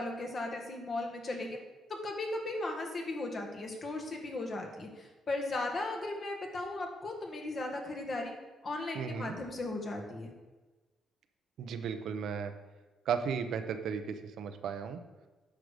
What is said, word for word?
वालों के साथ ऐसे ही मॉल में चले गए, तो कभी कभी वहाँ से भी हो जाती है, स्टोर से भी हो जाती है। पर ज़्यादा अगर मैं बताऊँ आपको तो मेरी ज़्यादा खरीदारी ऑनलाइन हुँ, के हुँ। माध्यम से हो जाती है। जी, बिल्कुल, मैं काफ़ी बेहतर तरीके से समझ पाया हूँ।